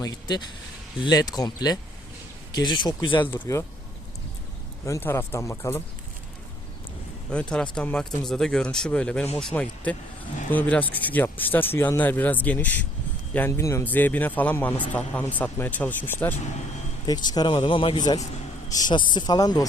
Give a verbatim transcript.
gitti. Led komple. Gece çok güzel duruyor. Ön taraftan bakalım. Ön taraftan baktığımızda da görünüşü böyle. Benim hoşuma gitti. Bunu biraz küçük yapmışlar. Şu yanlar biraz geniş. Yani bilmiyorum, Z bin'e falan mı anımsatmaya çalışmışlar. Pek çıkaramadım ama güzel. Şasisi falan da hoş.